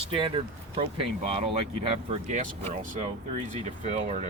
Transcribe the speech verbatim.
standard propane bottle like you'd have for a gas grill, so they're easy to fill or to